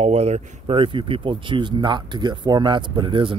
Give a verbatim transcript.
all weather. Very few people choose not to get floor mats, but it is an